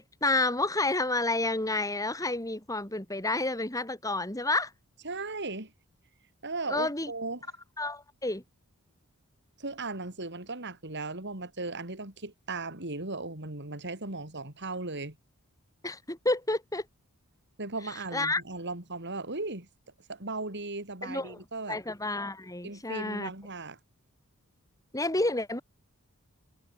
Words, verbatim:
ตามว่าใครทำอะไรยังไงแล้วใครมีความเป็นไปได้ที่จะเป็นฆาตกรใช่ปะใช่แล้วแบบเออโอ้โหบิ๊กเลยคืออ่านหนังสือมันก็หนักอยู่แล้วแล้วพอมาเจออันที่ต้องคิดตามอีกรู้สึกว่าโอ้มันมันมันใช้สมองสองเท่าเลยเลยพอมาอ่านแล้วอ่านรอมคอมแล้วแบบอุ้ยสเบาดีสบายดีสนุกแล้วก็แบบสบายฟินๆใช่ฟินบางฉากเนี่ยบิ๊กถึงได้